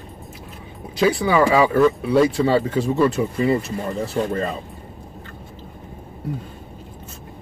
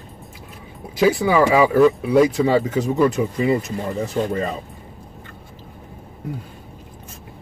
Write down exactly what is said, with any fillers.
Chase and I are out early, late tonight because we're going to a funeral tomorrow. That's why we're out. Mm.